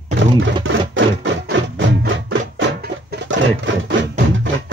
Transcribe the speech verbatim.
Boom,